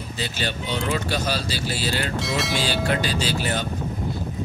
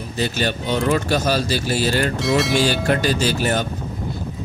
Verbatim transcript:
देख लें आप, और रोड का हाल देख लें, ये रेड रोड में ये खड्डे देख लें आप,